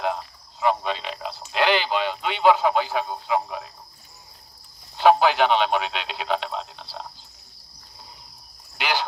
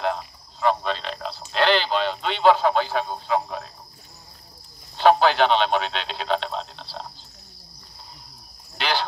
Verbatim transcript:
श्रम गरिरहेका छौँ। धेरै भयो, दुई वर्ष भइसक्यो श्रम गरेको। सबैजनालाई म हृदयदेखि धन्यवाद दिन चाहन्छु। देशको